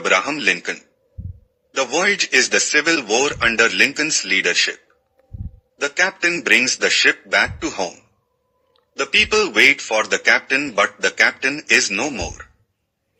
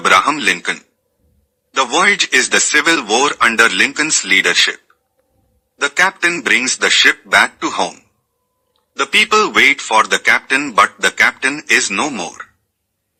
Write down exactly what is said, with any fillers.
Abraham Lincoln. The voyage is the Civil War under Lincoln's leadership. The captain brings the ship back to home. The people wait for the captain, but the captain is no more.